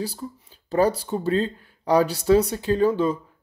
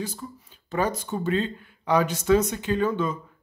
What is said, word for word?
risco para descobrir a distância que ele andou.